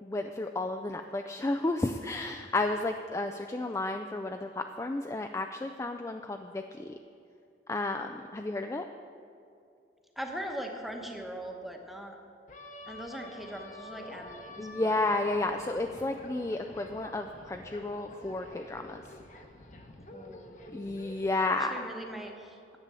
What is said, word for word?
went through all of the Netflix shows. I was like uh, searching online for what other platforms, and I actually found one called Viki. Um, have you heard of it? I've heard of like Crunchyroll, but not. And those aren't K-dramas; those are like animes. Yeah, yeah, yeah. So it's like the equivalent of Crunchyroll for K-dramas. Yeah. Actually, really, my